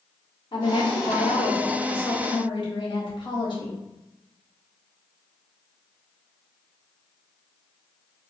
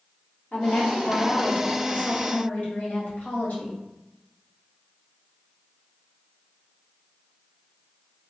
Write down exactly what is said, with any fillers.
I'm an active biologist with a supplementary degree in anthropology.